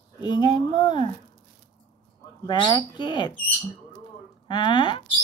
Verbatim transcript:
Ingay mo. Bakit? Ha?